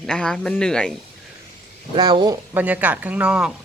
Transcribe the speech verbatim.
นะคะมันเหนื่อยแล้วบรรยากาศข้างนอก